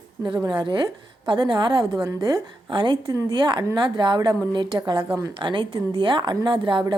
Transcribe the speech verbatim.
நிறுவனார். பதினாறாவது வந்து அனைத்திந்திய அண்ணா திராவிட முன்னேற்ற கழகம். அனைத்திந்திய அண்ணா திராவிட